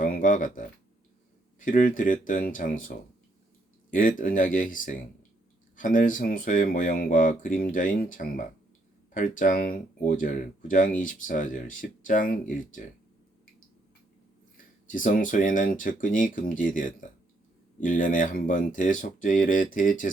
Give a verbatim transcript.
다음과 같다. 피를 드렸던 장소, 옛 언약의 희생, 하늘 성소의 모형과 그림자인 장막, 팔 장 오 절, 구 장 이십사 절, 십 장 일 절. 지성소에는 접근이 금지되었다. 일 년에 한 번 대속죄일의 대제사